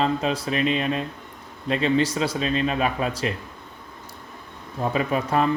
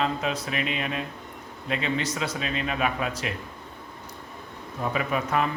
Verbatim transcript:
સમાંતર શ્રેણી અને એટલે કે મિશ્ર શ્રેણીના દાખલા છે. તો આપણે પ્રથમ